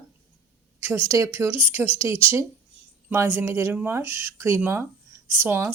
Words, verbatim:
köfte yapıyoruz. Köfte için malzemelerim var. Kıyma, soğan,